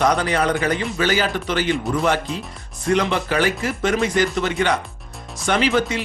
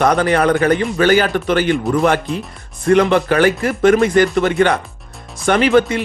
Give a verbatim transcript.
சாதனையாளர்களையும் விளையாட்டுத் துறையில் உருவாக்கி சிலம்ப கலைக்கு பெருமை சேர்த்து வருகிறார். சமீபத்தில்